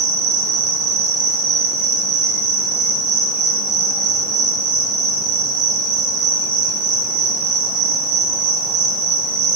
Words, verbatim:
(no speech)